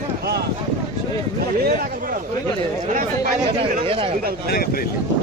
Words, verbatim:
ಏನಾಗಲ್ಲ